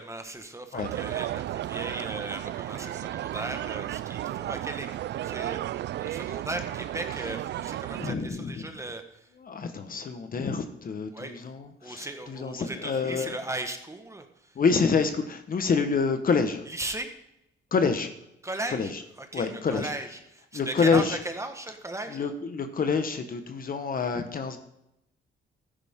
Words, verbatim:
commencé ça, fait que bien euh, recommencer le secondaire. Euh, je suis pas à Québec. Le secondaire au Québec, euh, c'est comment vous appelez ça déjà le. Attends, secondaire de douze oui. ans. Au, c'est, douze ans, aux États-Unis, euh... c'est le high school. Oui, c'est le high school. Nous, c'est le, le collège. Lycée? Collège. Collège? Collège. Ok, ouais, le collège. collège. C'est le de collège. Quel âge, de quel âge, ça, le collège? Le, le collège, c'est de douze ans à quinze ans.